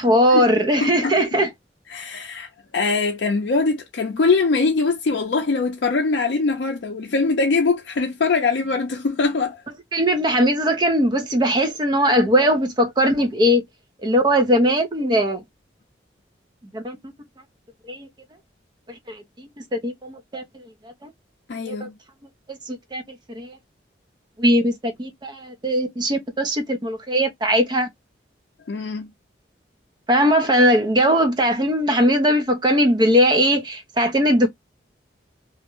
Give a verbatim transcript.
حوار. آه كان بيقعد يت- كان كل ما يجي، بصي والله لو اتفرجنا عليه النهارده والفيلم ده جه بكره هنتفرج عليه برضه. بصي فيلم ابن حميدو ده كان، بصي بحس ان هو اجواءه بتفكرني بايه، اللي هو زمان، زمان مثلا ساعة الظهرية كده، واحنا قاعدين مستنيين ماما بتعمل الغدا، ايوه. وهي بتحمر رز وتعمل فراخ، ومستنيين بقى ت- تشم طشة الملوخية بتاعتها. امم. فاهمة؟ فالجو بتاع فيلم ابن حميد ده بيفكرني باللي هي ايه، ساعتين الدكتور